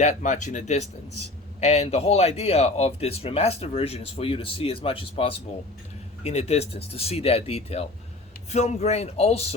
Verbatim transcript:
that much in a distance. And the whole idea of this remaster version is for you to see as much as possible in a distance, to see that detail. Film grain also